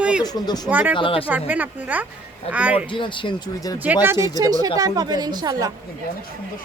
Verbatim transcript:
কত সুন্দর সুন্দর অর্ডার করতে পারবেন আপনারা। আর অরিজিনাল সেঞ্চুরি যেটা দুবাই চেয়ে যেটা পাবেন ইনশাআল্লাহ। অনেক সুন্দর